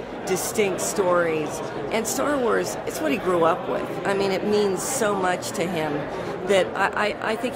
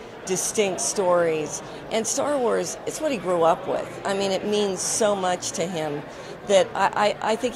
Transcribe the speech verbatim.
distinct stories. And Star Wars, it's what he grew up with. I mean, it means so much to him that I, I, I think